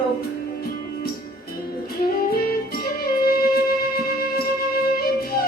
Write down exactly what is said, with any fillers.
(no speech)